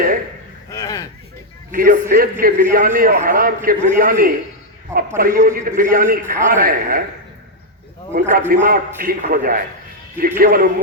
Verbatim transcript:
कि जो सेठ के बिरयानी और हराम के बिरयानी और प्रयोजित बिरयानी खा रहे हैं, उनका दिमाग ठीक हो जाए कि केवल